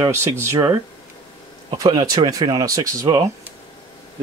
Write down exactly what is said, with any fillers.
zero six zero. I'll put in a two N three nine oh six as well.